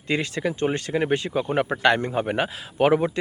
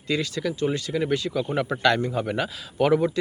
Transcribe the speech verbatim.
তিরিশ সেকেন্ড চল্লিশ সেকেন্ডের বেশি কখনো আপনার টাইমিং হবে না। পরবর্তী